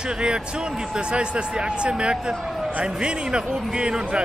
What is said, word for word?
Reaktion gibt. Das heißt, dass die Aktienmärkte ein wenig nach oben gehen und